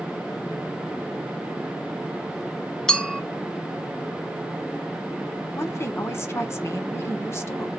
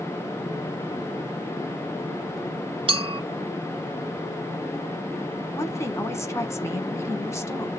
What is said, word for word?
One thing always strikes me in reading your stove.